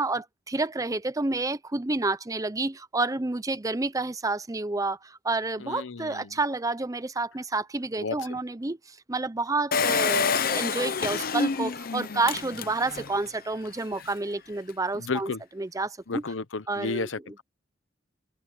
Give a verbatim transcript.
और थिरक रहे थे, तो मैं खुद भी नाचने लगी और मुझे गर्मी का एहसास नहीं हुआ और बहुत अच्छा हुँ। लगा, जो मेरे साथ में साथी भी गए थे, बहुत सही। उन्होंने भी मतलब बहुत एन्जॉय किया उस पल को और काश वो दोबारा से कॉन्सर्ट हो, मुझे मौका मिले कि मैं दोबारा उस बिल्कुल। कॉन्सर्ट में जा सकूँ बिल्कुल, बिल्कुल। यही और आशा करता